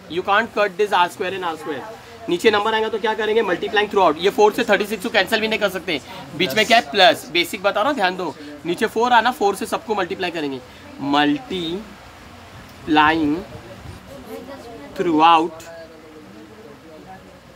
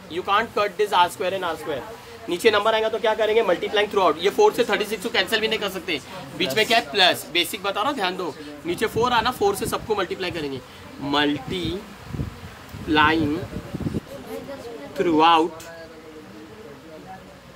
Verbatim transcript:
You can't cut this are square and are square. नीचे number आएगा तो क्या करेंगे, मल्टीप्लाइंग थ्रू आउट। ये फोर से थर्टी सिक्स को कैंसिल भी नहीं कर सकते, बीच में क्या है प्लस, बेसिक बता रहा हूँ ध्यान दो। नीचे फोर आना, फोर से सबको मल्टीप्लाई करेंगे, मल्टीप्लाइंग थ्रू आउट